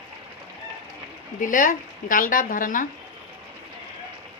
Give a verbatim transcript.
দিলে গালটা ধরে না।